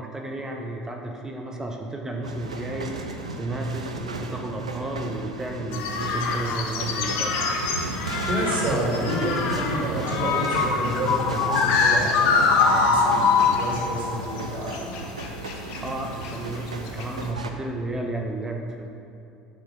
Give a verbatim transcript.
محتاجة إيه يعني تعدل فيها مثلا عشان ترجع الموسم الجاي تنافس وتاخد أبطال وتعمل موسم كويس زي الموسم اللي فات؟ اه عشان كمان المساطير اللي هي يعني اللي لعبت